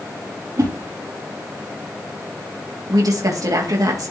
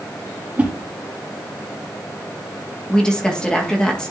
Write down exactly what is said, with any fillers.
We discussed it after that